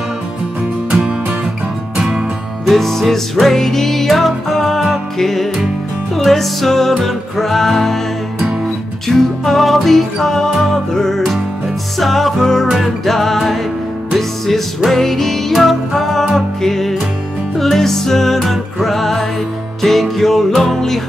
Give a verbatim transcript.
This is Radio Orchid, listen and cry to all the others that suffer and die. This is Radio Orchid, listen and cry. Take your lonely